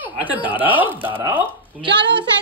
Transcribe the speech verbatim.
আচ্ছা দাঁড়াও দাঁড়াও চলো।